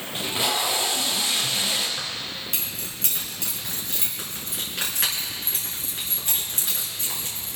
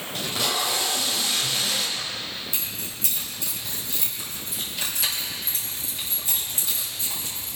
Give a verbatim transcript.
(no speech)